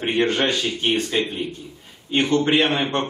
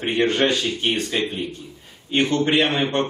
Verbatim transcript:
придержащих киевской клики. Их упрямые попытки